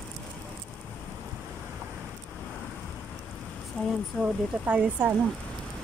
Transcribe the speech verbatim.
Ayan, so dito tayo sa ano